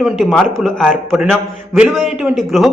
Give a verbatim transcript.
మార్పులు ఏర్పడిన విలువైనటువంటి గృహ